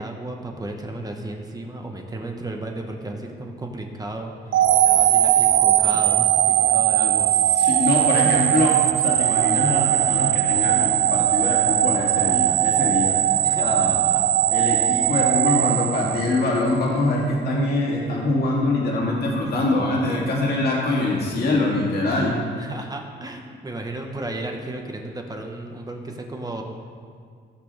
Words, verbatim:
agua para poder echármelo así encima o meterme dentro del balde porque va a ser como complicado echarme así el cocado, el cocado de agua. Sí, no, por ejemplo, o sea, te imaginas a las personas que tengan un partido de fútbol ese día, ese día. O sea, el equipo de fútbol cuando patee el balón, vamos a ver que están, eh, están jugando literalmente flotando, van a tener que hacer el arco en el cielo, literal. Me imagino por ahí el arquero queriendo tapar un, un balón que está como